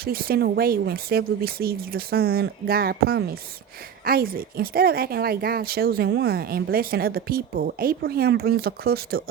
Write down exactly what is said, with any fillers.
Be sent away when several receives the son God promised. Isaac, instead of acting like God's chosen one and blessing other people, Abraham brings a curse to